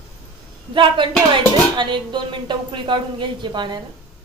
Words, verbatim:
झाकण ठेवायचं आणि एक दोन मिनिटं उकळी काढून घ्यायची पाण्याला.